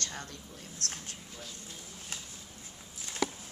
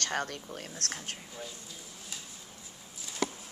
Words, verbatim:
child equally in this country.